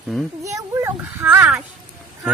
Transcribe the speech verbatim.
যেগুলো ঘাস